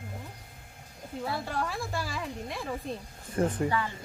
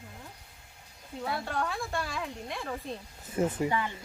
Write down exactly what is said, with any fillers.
Si vas a trabajar no te van a dar el dinero, ¿sí? Sí, sí. Dale.